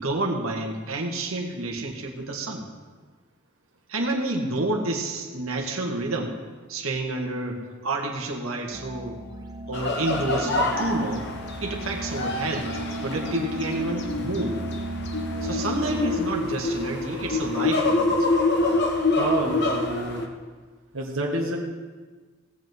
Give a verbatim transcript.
governed by an ancient relationship with the sun. And when we ignore this natural rhythm, staying under artificial lights or, or indoors for too long, it affects our health, productivity, and even mood. So sunlight is not just energy, it's a life force. Oh, yes, that is a